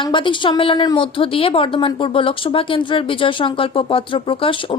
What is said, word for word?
সাংবাদিক সম্মেলনের মধ্য দিয়ে বর্ধমান পূর্ব লোকসভা কেন্দ্রের বিজয় সংকল্প পত্র প্রকাশ